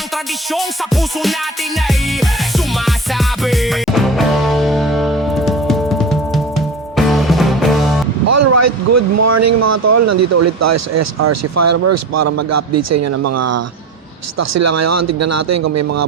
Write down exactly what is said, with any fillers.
tradisyong sa puso natin ay sumasabi. Alright, good morning mga tol. Nandito ulit tayo sa S R C Fireworks para mag-update sa inyo ng mga stocks sila ngayon. Tignan natin kung may mga